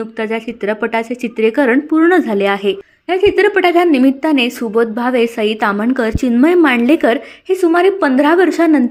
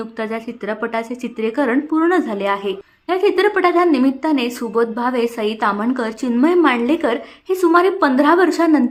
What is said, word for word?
नुकताच या चित्रपटाचे चित्रीकरण पूर्ण झाले आहे। या चित्रपटाच्या निमित्ताने सुबोध भावे, सई ताम्हणकर, चिन्मय मांडलेकर हे सुमारे पंधरा वर्षांनंतर